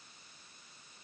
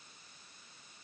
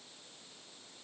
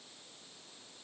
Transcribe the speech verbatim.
(no speech)